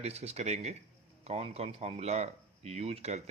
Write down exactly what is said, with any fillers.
discuss करेंगे कौन कौन फार्मूला यूज करते